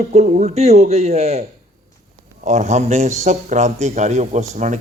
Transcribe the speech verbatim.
बिल्कुल उल्टी हो गई है और हमने सब क्रांतिकारियों को स्मरण